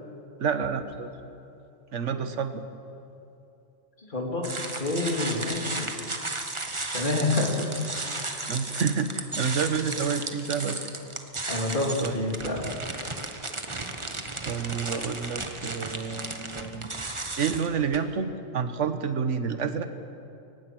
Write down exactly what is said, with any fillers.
لا لا لا، بصراحة المادة الصلبة. صلبة، اوكي تمام. أنا مش عارف إيه اللي سويت فيه ده بس. انا ضغط طيب لا. طيب أقول لك آه، إيه اللون اللي بينتج عن خلط اللونين الأزرق